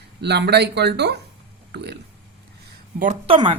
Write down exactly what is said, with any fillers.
Lambda equal to twelve. बर्तमान